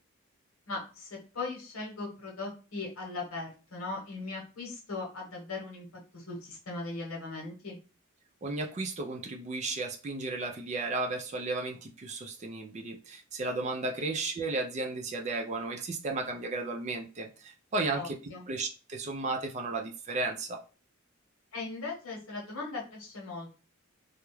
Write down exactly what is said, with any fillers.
Ma se poi scelgo prodotti all'aperto, no, il mio acquisto ha davvero un impatto sul sistema degli allevamenti? Ogni acquisto contribuisce a spingere la filiera verso allevamenti più sostenibili. Se la domanda cresce, le aziende si adeguano e il sistema cambia gradualmente. Poi anche Ovvio. piccole scelte sommate fanno la differenza. E invece se la domanda cresce molto